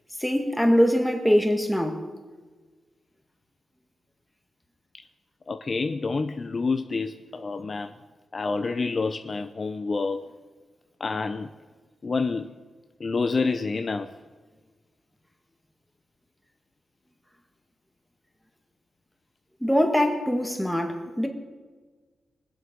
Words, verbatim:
See, I'm losing my patience now. Okay, don't lose this, uh, ma'am. I already lost my homework, and one loser is enough. Don't act too smart. Do